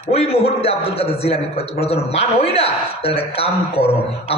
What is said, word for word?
ওই মুহূর্তে আব্দুল কাদের জিলানী কয় তোমরা যখন মানোই না তাহলে একটা কাম করো।